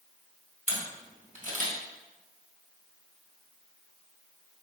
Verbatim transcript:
(no speech)